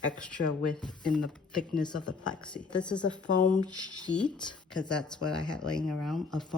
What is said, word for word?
extra width in the thickness of the plexi. This is a foam sheet because that's what I had laying around, a foam